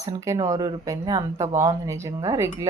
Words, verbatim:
వాసనకే నోరూరిపోయింది. అంత బాగుంది నిజంగా. రెగ్యులర్